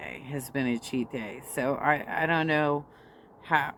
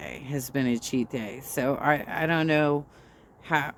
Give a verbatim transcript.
has been a cheat day. So I, I don't know how,